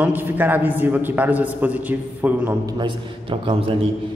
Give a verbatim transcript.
O nome que ficará visível aqui para os dispositivos foi o nome que nós trocamos ali